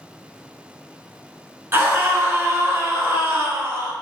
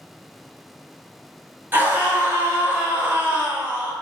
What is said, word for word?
(no speech)